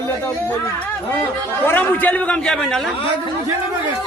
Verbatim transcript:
ওরা মুছে নেবে, কাম যাবে না।